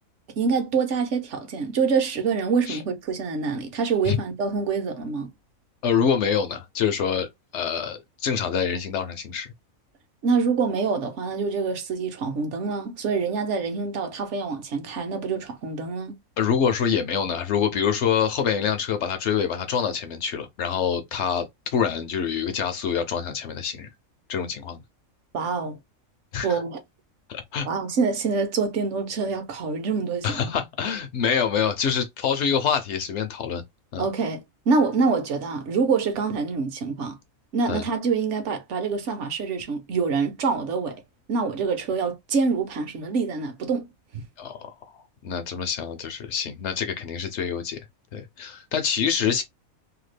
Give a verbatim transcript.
应该多加一些条件，就这十个人为什么会出现在那里？他是违反交通规则了吗？呃，如果没有呢，就是说呃正常在人行道上行驶。那如果没有的话，那就这个司机闯红灯了，所以人家在人行道，他非要往前开，那不就闯红灯了？呃如果说也没有呢，如果比如说后边一辆车把他追尾，把他撞到前面去了，然后他突然就是有一个加速要撞向前面的行人，这种情况呢？哇哦，我哇哦，现在现在坐电动车要考虑这么多情况。没有没有，就是抛出一个话题随便讨论。嗯 OK，那我那我觉得啊，如果是刚才那种情况，那那嗯，他就应该把把这个算法设置成有人撞我的尾，那我这个车要坚如磐石的立在那不动。哦，那这么想就是行，那这个肯定是最优解。对，但其实